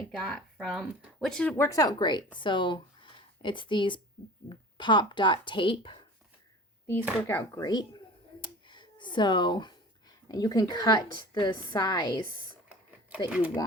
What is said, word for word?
I got from, which is, works out great. So it's these pop dot tape. These work out great. So you can cut the size that you want.